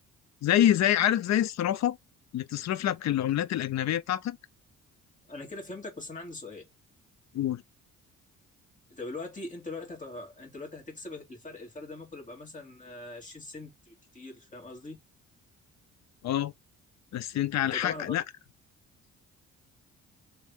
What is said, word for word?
زي زي عارف زي الصرافة اللي بتصرف لك العملات الأجنبية بتاعتك. انا كده فهمتك، بس انا عندي سؤال. قول. انت دلوقتي انت دلوقتي هت... انت دلوقتي هتكسب الفرق الفرق ده ممكن يبقى مثلا آه، عشرين سنت كتير، فاهم قصدي؟ اه بس انت على انت حق، طبعا لا.